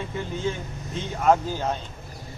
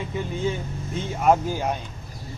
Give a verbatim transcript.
के लिए भी आगे आए।